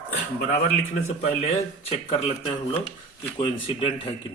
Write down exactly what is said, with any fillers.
बराबर लिखने से पहले चेक कर लेते हैं हम लोग कि कोई इंसिडेंट है कि नहीं।